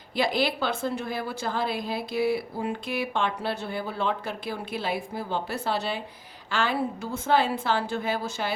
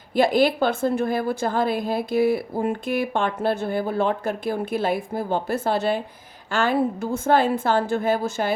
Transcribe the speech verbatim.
या एक पर्सन जो है वो चाह रहे हैं कि उनके पार्टनर जो है वो लौट करके उनकी लाइफ में वापस आ जाए, एंड दूसरा इंसान जो है वो शायद